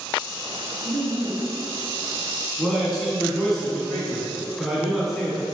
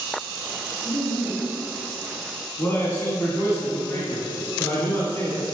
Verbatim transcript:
Well, I exchange rejoicing with favor, but I do not say that